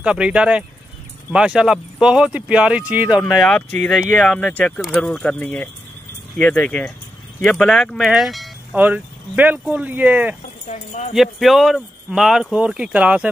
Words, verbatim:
का ब्रीडर है माशाल्लाह, बहुत ही प्यारी चीज़ और नायाब चीज़ है। ये आपने चेक ज़रूर करनी है। ये देखें, ये ब्लैक में है और बिल्कुल ये ये प्योर मारखोर की क्रॉस है।